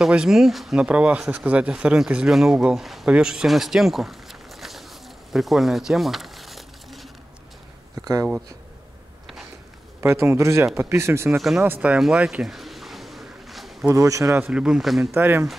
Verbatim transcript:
Возьму на правах, так сказать, авторынка «Зеленый угол», повешу себе на стенку. Прикольная тема. Такая вот. Поэтому, друзья, подписываемся на канал, ставим лайки. Буду очень рад любым комментариям.